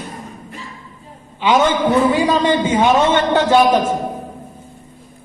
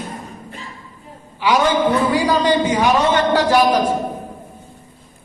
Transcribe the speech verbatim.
আর ওই কুর্মি নামে বিহারেও একটা জাত আছে।